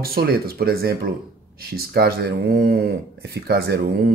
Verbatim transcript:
obsoletas, por exemplo, X K zero um, F K zero um,